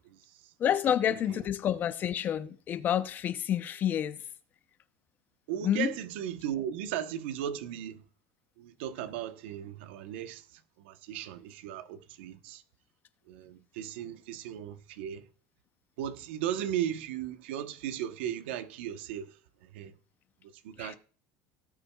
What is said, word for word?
Let's not get into this conversation about facing fears. We will get Hmm? into it oo. It looks as if it's what we we will talk about in our next conversation if you are up to it. Um facing facing one fear. But it doesn't mean if you if you want to face your fear you go and kill yourself. Ehen. But we can